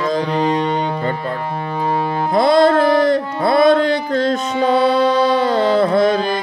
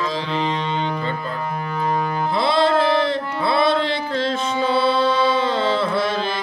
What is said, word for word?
Hare Hare Krishna.